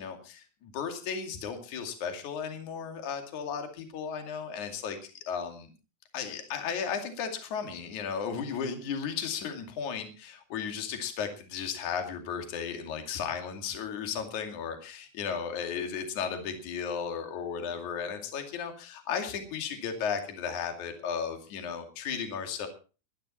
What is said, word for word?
know, birthdays don't feel special anymore, uh, to a lot of people I know, and it's like, um, I I I think that's crummy, you know, we when you reach a certain point where you're just expected to just have your birthday in, like, silence or or something, or, you know, it it's not a big deal or or whatever, and it's like, you know, I think we should get back into the habit of, you know, treating ourselves.